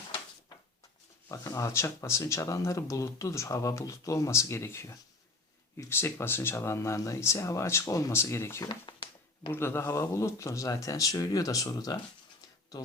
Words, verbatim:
Bakın alçak basınç alanları bulutludur. Hava bulutlu olması gerekiyor. Yüksek basınç alanlarında ise hava açık olması gerekiyor. Burada da hava bulutlu. Zaten söylüyor da soruda.